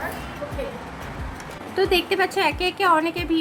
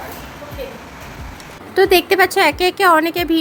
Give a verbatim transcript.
তো দেখতে পাচ্ছ একে একে অনেকে